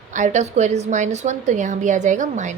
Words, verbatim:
iota square is minus one, तो यहाँ भी आ जाएगा माइनस